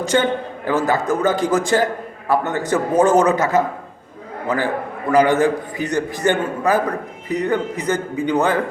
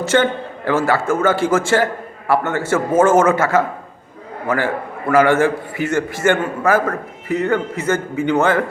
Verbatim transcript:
হচ্ছেন এবং ডাক্তারবাবুরা কী করছে আপনাদের কাছে বড় বড় টাকা মানে ওনারা ফিজের ফিজের মানে ফিজের ফিজের বিনিময়ে